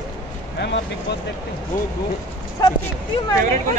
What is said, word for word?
Ma'am आप big boss देखते हैं? गो गो सब देखती हूँ मैं।